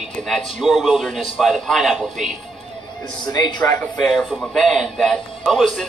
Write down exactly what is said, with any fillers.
And that's Your Wilderness by the Pineapple Thief. This is an eight-track affair from a band that almost